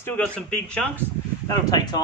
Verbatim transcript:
Still got some big chunks. That'll take time.